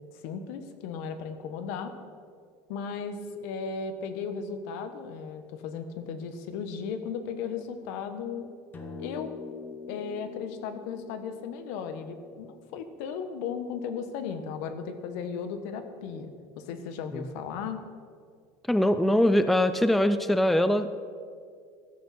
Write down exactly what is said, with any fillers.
simples, que não era para incomodar, mas é, peguei o resultado, estou é, fazendo trinta dias de cirurgia, quando eu peguei o resultado, eu é, acreditava que o resultado ia ser melhor, ele não foi tão bom quanto eu gostaria, então agora eu vou ter que fazer a iodoterapia. Não sei se você já ouviu falar. Cara, não, não ouvi. A tireoide, tirar ela